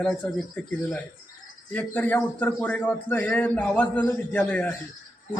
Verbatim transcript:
व्यक्त केलेला आहे. एकतर या उत्तर कोरेगावातलं हे नावाजलेलं विद्यालय आहे.